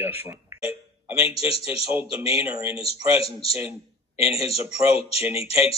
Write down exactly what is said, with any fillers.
Different. I think just his whole demeanor and his presence and in his approach, and he takes